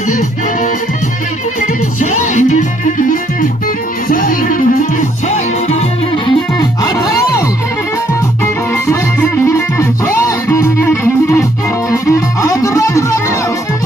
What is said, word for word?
(no speech)